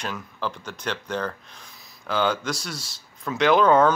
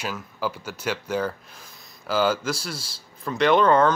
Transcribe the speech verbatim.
up at the tip there. Uh, this is from Baylor Arms.